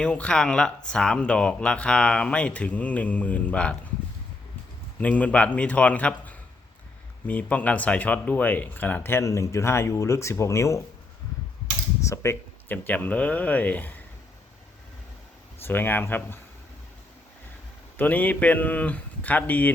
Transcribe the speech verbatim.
นิ้วข้างละสามดอกราคาไม่ถึง หนึ่งหมื่น บาท หนึ่งหมื่น บาทมีทอนครับมีป้องกันสายช็อตด้วยขนาดแท่น หนึ่งจุดห้า ยู ลึกสิบหกนิ้วสเปคแจ่มๆเลยสวยงามครับตัวนี้เป็นคาร์ดดี